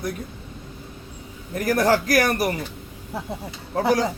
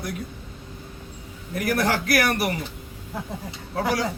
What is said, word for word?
എനിക്കെന്താ ഹക്ക് ചെയ്യാൻ തോന്നുന്നു. കുഴപ്പമില്ല.